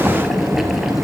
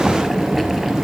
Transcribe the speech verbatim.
(no speech)